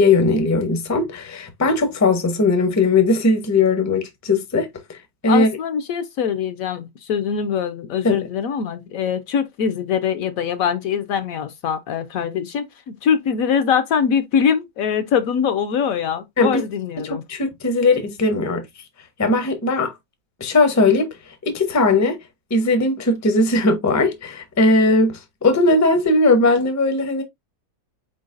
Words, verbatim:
yöneliyor insan. Ben çok fazla sanırım film ve dizi izliyorum açıkçası. Ee, Aslında bir şey söyleyeceğim. Sözünü böldüm. Özür evet. dilerim ama e, Türk dizileri ya da yabancı izlemiyorsa e, kardeşim, Türk dizileri zaten bir film e, tadında oluyor ya. Yani biz Böyle dinliyorum. Çok Türk dizileri izlemiyoruz. Ya ben ben şöyle söyleyeyim. İki tane izlediğim Türk dizisi var. Ee, o da neden seviyorum. Ben de böyle hani